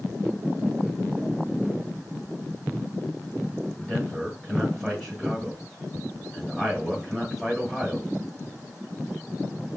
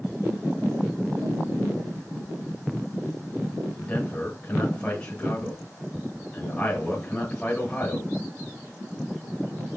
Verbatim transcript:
Denver cannot fight Chicago, and Iowa cannot fight Ohio.